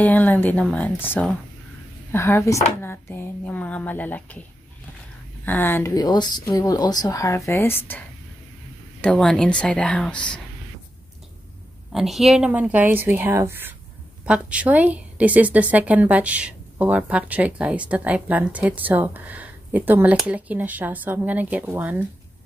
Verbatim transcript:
Ayan lang din naman. So, harvest na natin yung mga malalaki. And we also we will also harvest the one inside the house. And here naman guys, we have pak choy. This is the second batch of our pak choy guys that I planted. So, ito malaki-laki na siya. So, I'm gonna get one.